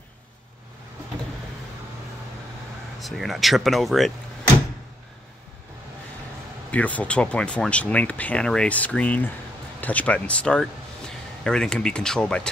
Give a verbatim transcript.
so you're not tripping over it. Beautiful twelve point four inch Link Pan Array screen, touch button start. Everything can be controlled by